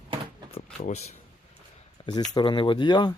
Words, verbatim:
Тобто ось зі сторони водія